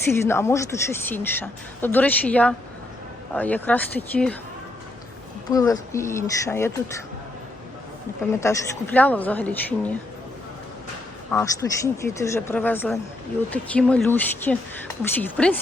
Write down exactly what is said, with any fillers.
Дивно, а може тут щось інше. Тут, до речі, я якраз таки купила і інше. Я тут не пам'ятаю, щось купляла взагалі чи ні. А штучні квіти вже привезли. І отакі малюські. В принципі,